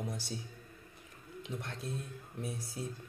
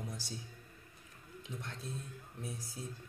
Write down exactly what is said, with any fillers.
masih. Lupa ke Messi